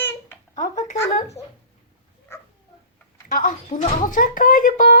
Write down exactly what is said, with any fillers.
Al bakalım. Aa, bunu alacak galiba.